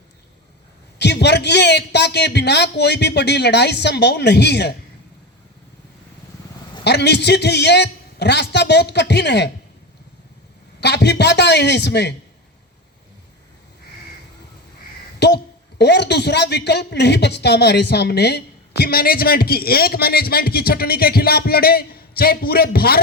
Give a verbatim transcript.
कि वर्गीय एकता के बिना कोई भी बड़ी लड़ाई संभव नहीं है और निश्चित ही ये रास्ता बहुत कठिन है, काफी बाधाएं हैं इसमें, तो और दूसरा विकल्प नहीं बचता हमारे सामने कि मैनेजमेंट की एक मैनेजमेंट की छटनी के खिलाफ लड़े, चाहे पूरे भारत